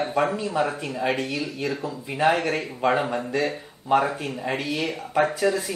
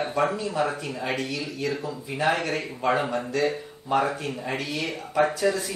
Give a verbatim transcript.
வன்னி மரத்தின் அடியில் இருக்கும் விநாயகரை வலம் வந்து மரத்தின் அடியே பச்சரிசி